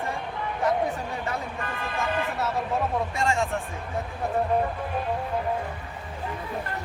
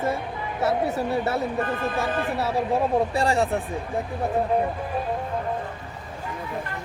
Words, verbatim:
তার পিছনে ডালিম গাছ আছে, তার পিছনে আবার বড় বড় পেয়ারা গাছ আছে, দেখতে পাচ্ছেন।